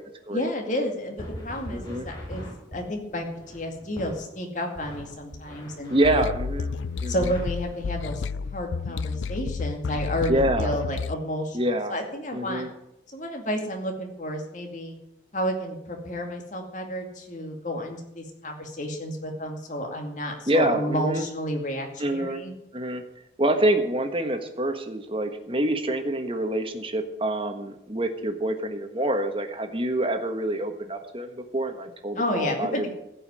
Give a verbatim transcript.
That's great. Yeah, it is, but the problem is is Mhm. that is I think my P T S D will sneak up on me sometimes, and Yeah, mhm, so mhm. when we have to have those hard conversations, I already Yeah, feel, like, emotional, so yeah, I think I want mhm. so what advice I'm looking for is maybe how I can prepare myself better to go into these conversations with them so I'm not so Yeah, mhm, emotionally mhm, reactionary. mhm. Well, I think one thing that's first is, like, maybe strengthening your relationship, um, with your boyfriend even more is, like, have you ever really opened up to him before and, like, told him Oh, all yeah, we've about been your